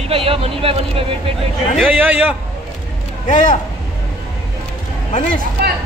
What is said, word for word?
भाई यो मनीष भाई मनीष भाई वेट वेट वेट यो यो यो या या मनीष